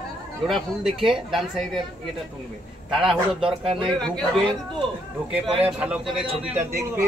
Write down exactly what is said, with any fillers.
জোড়া ফুল দেখে ডান সাইডের এটা তুলবে, তাড়াহুড়োর দরকার নেই, ঢুকবে, ঢুকে পরে ভালো করে ছবিটা দেখবে।